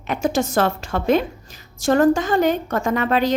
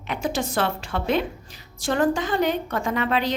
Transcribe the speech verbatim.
এতটা সফট হবে। চলুন তাহলে কথা না বাড়িয়ে